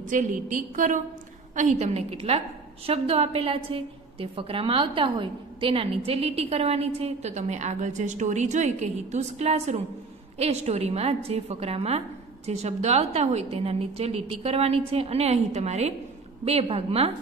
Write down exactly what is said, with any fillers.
નીચે લીટી કરો। અહીં તમને કેટલાક શબ્દો આપેલા છે તે ફકરામાં આવતા હોય તેના નીચે લીટી કરવાની છે। તો તમે આગળ જે સ્ટોરી જોઈ કે હિતુસ ક્લાસરૂમ, એ સ્ટોરીમાં જે ફકરામાં જે શબ્દો આવતા હોય તેના નીચે લીટી કરવાની છે અને અહીં તમારે બે ભાગમાં